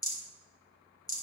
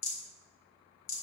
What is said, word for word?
(no speech)